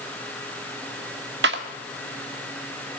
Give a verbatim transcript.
(no speech)